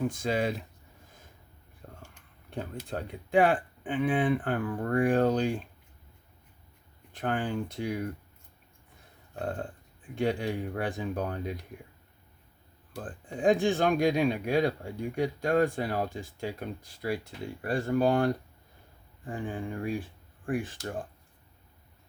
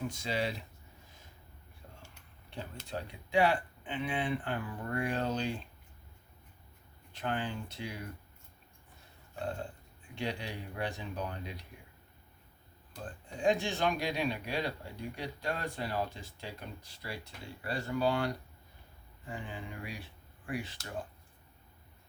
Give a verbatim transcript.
said. So can't wait till I get that. And then I'm really trying to uh, get a resin bonded here. But edges I'm getting are good. If I do get those, then I'll just take them straight to the resin bond and then re restraw.